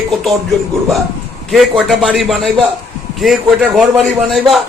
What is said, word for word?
কত অর্জন করবা, কে কয়টা বাড়ি বানাইবা, কে কয়টা ঘর বাড়ি বানাইবা।